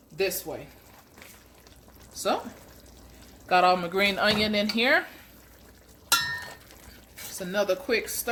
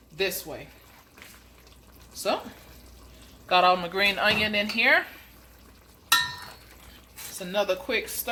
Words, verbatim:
this way. So, got all my green onion in here. It's another quick stir.